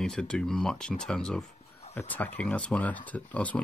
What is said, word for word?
need to do much in terms of attacking. I just want to, I just want